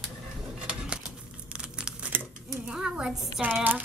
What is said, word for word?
Now let's start off